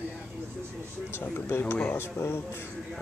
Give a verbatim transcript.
Tampa Bay Prospect.